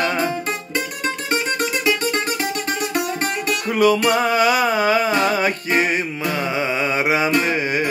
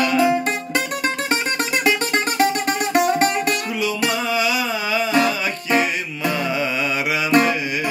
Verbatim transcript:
Κλωμάκι μάρανε